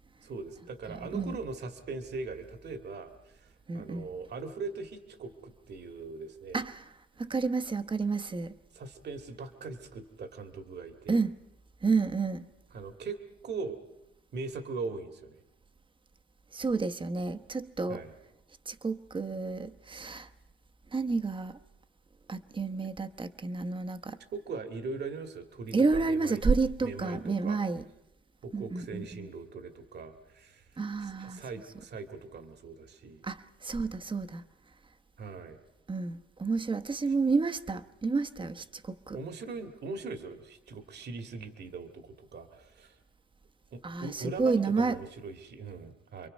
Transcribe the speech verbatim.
そうです。だからあの頃のサスペンス映画で例えば、うんうん、あのアルフレッド・ヒッチコックっていうですね、あ、わかりますわかります。サスペンスばっかり作った監督がいて、うんうんうん、あの結構名作が多いんですよね。そうですよね。ちょっと、はい、ヒッチコック何があ有名だったっけな、あのなんかヒッチコックはいろいろありますよ。鳥いろいろありますよ。鳥とかめまい、北北西に進路を取れとか、うんうん、あサイサイコとかもそうだし、あ、そうだそうだ、はい、うん、面白い。私も見ました見ましたよ、ヒッチコック。面白い面白いですよ。ヒッチコック、知りすぎていた男とか、あ、すごい名前面白いし、うん、はい。